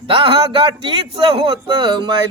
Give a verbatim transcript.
दहा गाठीच होत माय